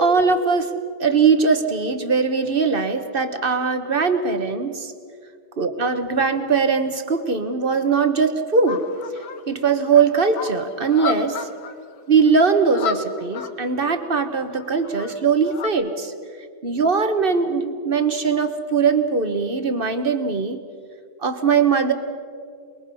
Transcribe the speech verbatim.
All of us reach a stage where we realize that our grandparents our grandparents cooking was not just food, it was whole culture. Unless we learn those recipes, and that part of the culture slowly fades. Your men- mention of puran poli reminded me of my mother